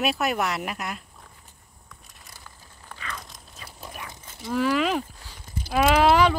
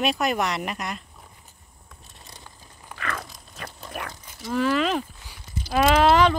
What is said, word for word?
ไม่ค่อยหวานนะคะอืมอ๋อ